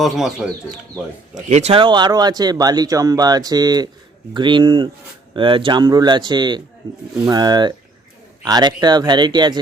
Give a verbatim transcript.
দশ মাস হয়েছে বয়স। এছাড়াও আরও আছে, বালিচম্বা আছে, গ্রিন জামরুল আছে, আর একটা ভ্যারাইটি আছে